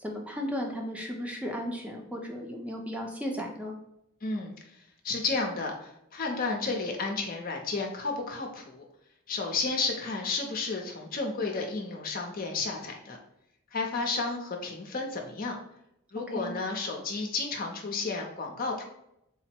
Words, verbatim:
怎么判断它们是不是安全，或者有没有必要卸载呢？嗯，是这样的，判断这类安全软件靠不靠谱，首先是看是不是从正规的应用商店下载的，开发商和评分怎么样。如果 OK，呢，手机经常出现广告